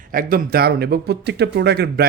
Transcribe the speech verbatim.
একদম দারুণ এবং প্রত্যেকটা প্রোডাক্টের